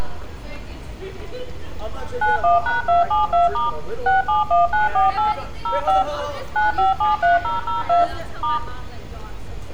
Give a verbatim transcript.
I'm not drinking a lot. I'm drinking a little. Yeah. Wait, hold on, hold on.